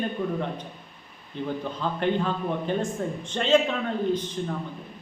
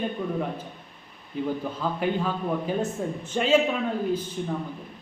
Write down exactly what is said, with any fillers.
ಕೊಡು ರಾಜ. ಇವತ್ತು ಆ ಕೈ ಹಾಕುವ ಕೆಲಸ ಜಯ ಕಾಣಲಿ ಯೇಸು ನಾಮದಲ್ಲಿ.